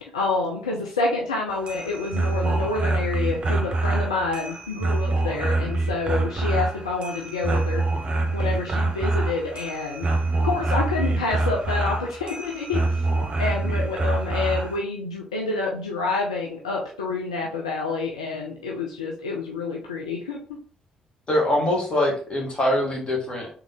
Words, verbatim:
Um, because the second time I went, it was more the northern area, because a friend of mine grew up there, and so she asked if I wanted to go with her whenever she visited, and of course I couldn't pass up that opportunity, and went with them, and we dr- ended up driving up through Napa Valley, and it was just, it was really pretty. They're almost like entirely different